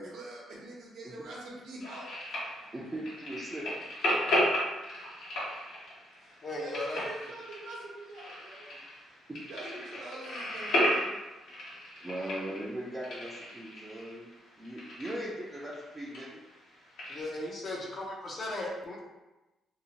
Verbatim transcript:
club and niggas gave the recipe out. And people do a slip. No, nigga got the recipe, son. You, you ain't get the recipe, nigga. Yeah, he said Jacoby Brissett ain't.